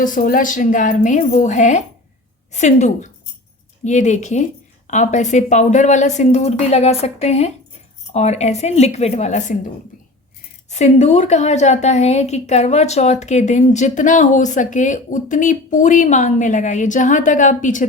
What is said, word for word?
सोलह श्रृंगार में वो है सिंदूर। ये देखिए, आप ऐसे पाउडर वाला सिंदूर भी लगा सकते हैं और ऐसे लिक्विड वाला सिंदूर भी। सिंदूर कहा जाता है कि करवा चौथ के दिन जितना हो सके उतनी पूरी मांग में लगाइए। जहाँ तक आप पीछे